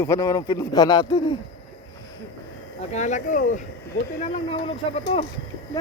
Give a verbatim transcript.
Ito pa naman ang pinunta natin eh. Akala ko, buti na lang nahulog sa bato.